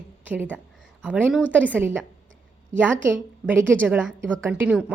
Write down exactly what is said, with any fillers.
ಕೇಳಿದ. ಅವಳೇನೂ ಉತ್ತರಿಸಲಿಲ್ಲ. ಯಾಕೆ ಬೆಳಿಗ್ಗೆ ಜಗಳ? ಇವಾಗ ಕಂಟಿನ್ಯೂ